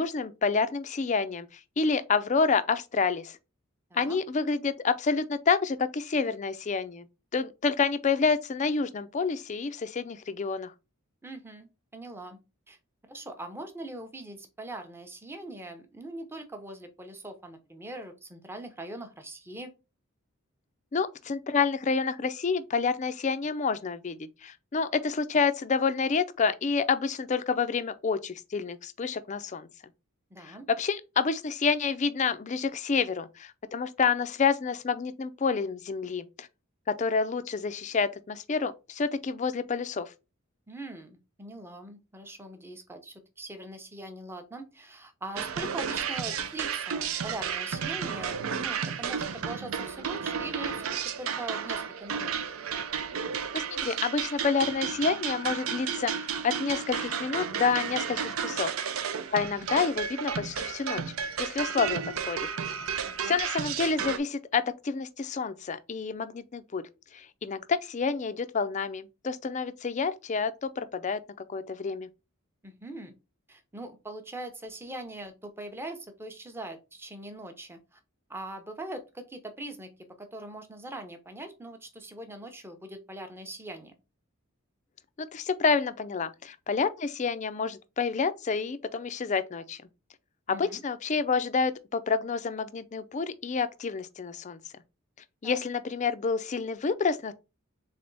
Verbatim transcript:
южным полярным сиянием или аврора австралис. Они Так. выглядят абсолютно так же, как и северное сияние, то- только они появляются на Южном полюсе и в соседних регионах. Мгм. Поняла. Хорошо. А можно ли увидеть полярное сияние, ну, не только возле полюсов, а, например, в центральных районах России? Ну, в центральных районах России полярное сияние можно увидеть, но это случается довольно редко и обычно только во время очень сильных вспышек на Солнце. Да. Вообще, обычно сияние видно ближе к северу, потому что оно связано с магнитным полем Земли, которое лучше защищает атмосферу все-таки возле полюсов. М, поняла. Хорошо, где искать все-таки северное сияние, ладно. А сколько обычно длится полярное сияние? Ну, это может продолжаться всю ночь или все-таки только несколько минут? Ну смотри, обычно полярное сияние может длиться от нескольких минут до нескольких часов, а иногда его видно почти всю ночь, если условия подходят. Все Ага. на самом деле зависит от активности Солнца и магнитных бурь. Иногда сияние идет волнами, то становится ярче, а то пропадает на какое-то время. Мгм. Ну, получается, сияние то появляется, то исчезает в течение ночи. А бывают какие-то признаки, по которым можно заранее понять, ну вот что сегодня ночью будет полярное сияние? Ну, ты все правильно поняла. Полярное сияние может появляться и потом исчезать ночью. Мгм. Обычно вообще его ожидают по прогнозам магнитных бурь и активности на Солнце. Так. Если, например, был сильный выброс на